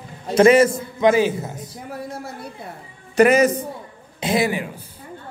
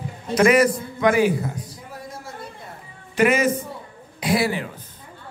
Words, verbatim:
tres parejas, tres géneros.